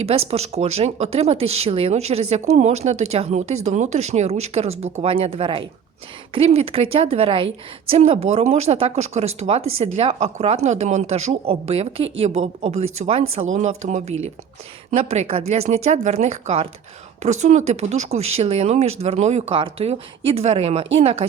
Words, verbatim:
і без пошкоджень отримати щілину, через яку можна дотягнутися до внутрішньої ручки розблокування дверей. Крім відкриття дверей, цим набором можна також користуватися для акуратного демонтажу оббивки і облицювань салону автомобілів. Наприклад, для зняття дверних карт просунути подушку в щілину між дверною картою і дверима і накачати